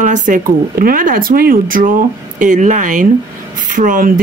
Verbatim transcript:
circle. Remember that when you draw a line from